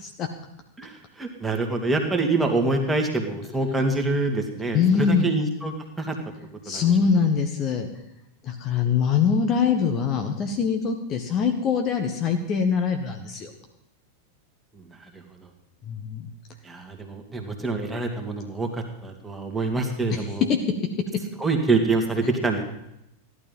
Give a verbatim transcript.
した。なるほど。やっぱり今思い返してもそう感じるんですうね。それだけ印ーん。象が深かったということなんそでしょうか？うなんです。だから、ま、あのライブは私にとって最高であり最低なライブなんですよ。なるほど。うん。いや、でもね、もちろん得られたものも多かったとは思いますけれども、すごい経験をされてきたんで